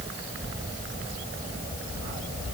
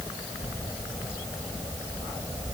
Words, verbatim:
(no speech)